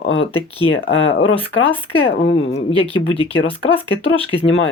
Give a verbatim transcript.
такі розкраски, як і будь-які розкраски, трошки знімають